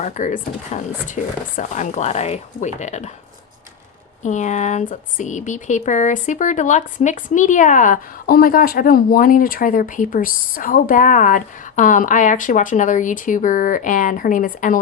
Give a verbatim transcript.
markers and pens too, so I'm glad I waited. And let's see, B Paper Super Deluxe Mixed Media. Oh my gosh, I've been wanting to try their papers so bad. Um, I actually watched another YouTuber, and her name is Emily